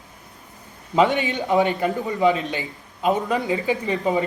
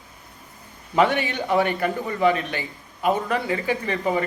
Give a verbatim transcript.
மதுரையில் அவரை கண்டுகொள்வார் இல்லை. அவருடன் நெருக்கத்தில் இருப்பவர்கள்